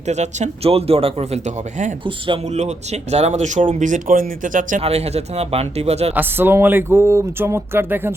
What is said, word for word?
নিতে চাচ্ছেন জলদি অর্ডার করে ফেলতে হবে। হ্যাঁ, খুচরা মূল্য হচ্ছে, যারা আমাদের শোরুম ভিজিট করে নিতে চাচ্ছেন আড়াই হাজার থানা বান্টি বাজার। আসসালামু আলাইকুম, চমৎকার দেখেন